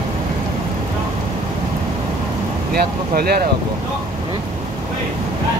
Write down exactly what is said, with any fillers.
Niat mau balik ada apa? Hmm?